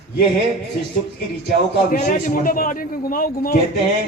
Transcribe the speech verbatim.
ये है श्री सूक्त की ऋचाओं का विशेष मंत्र। कहते हैं